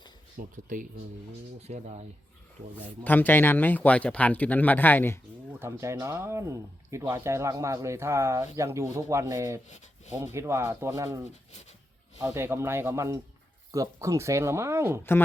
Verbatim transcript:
หมดสติเลยเสียดายตัวใหญ่มากทำใจนานไหมกว่าจะผ่านจุดนั้นมาได้เนี่ยทำใจนานคิดว่าใจรักมากเลยถ้ายังอยู่ทุกวันเนี่ยผมคิดว่าตัวนั้นเอาแต่กำไรกับมันเกือบครึ่งแสนละมั้ง